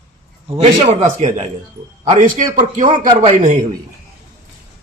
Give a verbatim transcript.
कैसे बर्दाश्त किया जाएगा इसको? और इसके ऊपर क्यों कार्रवाई नहीं हुई?